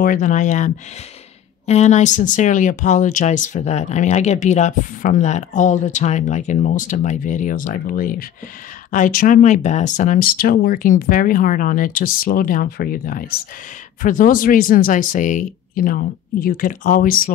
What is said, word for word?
more than I am. And I sincerely apologize for that. I mean, I get beat up from that all the time, like in most of my videos, I believe. I try my best, and I'm still working very hard on it to slow down for you guys. For those reasons, I say, you know, you could always slow